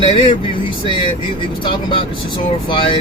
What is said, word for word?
In that interview, he said he, he was talking about the Chisora fight.